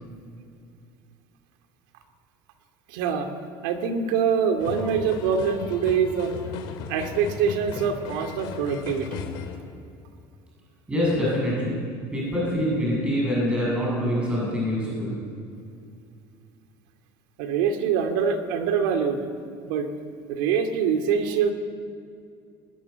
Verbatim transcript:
Yeah, I think uh, one major problem today is uh, expectations of constant productivity. Yes, definitely. People feel guilty when they are not doing something useful. Rest is under undervalued, but rest is essential.